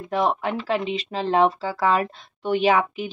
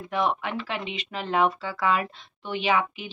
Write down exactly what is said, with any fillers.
the unconditional love का card, तो ये आपकी